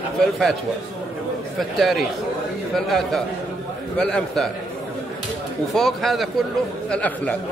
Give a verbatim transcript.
في الفتوى، في التاريخ، في الآثار، في الأمثال، وفوق هذا كله الأخلاق.